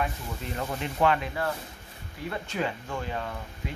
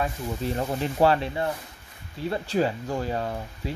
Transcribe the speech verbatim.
chủ, bởi vì nó còn liên quan đến uh, phí vận chuyển rồi uh, phí